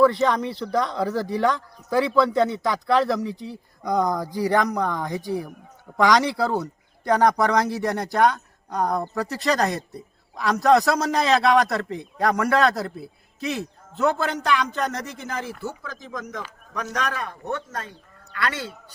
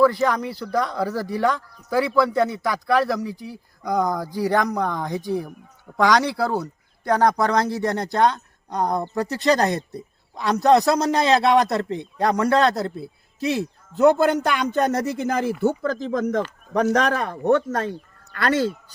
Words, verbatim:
वर्षी आम्ही सुद्धा अर्ज दिला तरी पण त्यांनी तात्काळ जमिनीची जी रॅम ह्याची पाहणी करून त्यांना परवानगी देण्याच्या प्रतीक्षेत आहेत. ते आमचं असं म्हणणं आहे या गावातर्फे या मंडळातर्फे की जोपर्यंत आमच्या नदी किनारी धूप प्रतिबंधक बंधारा होत नाही आणि